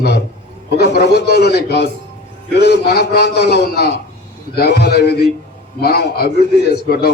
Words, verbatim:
ఒక ప్రభుత్వంలోనే కాదు, ఈరోజు మన ప్రాంతాల్లో ఉన్న దేవాలయం ఇది మనం అభివృద్ధి చేసుకోవడం